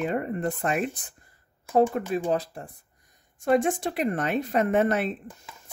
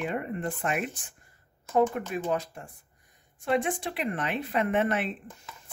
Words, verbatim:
here in the sides. How could we wash this? So I just took a knife and then I